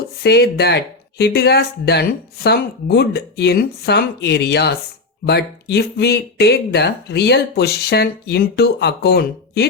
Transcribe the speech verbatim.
say that it has done some good in some areas. But if we take the real position into account, it